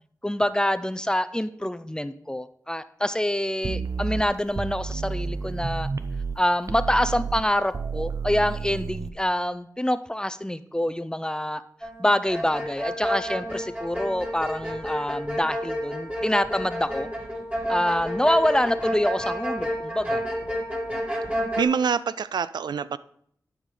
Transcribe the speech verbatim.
kumbaga dun sa improvement ko. Ka kasi aminado naman ako sa sarili ko na, um, mataas ang pangarap ko kaya ang ending, um, pino-procrastinate ko yung mga bagay-bagay at saka siyempre siguro parang, um, dahil dun tinatamad ako, ah, nawawala na tuloy ako sa hulog kumbaga. May mga pagkakataon na bang